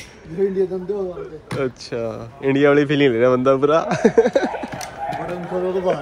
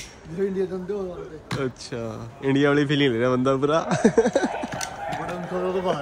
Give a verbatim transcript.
India गंदे हो जाते। अच्छा इंडिया वाली फीलिंग ले रहा बंदा पूरा।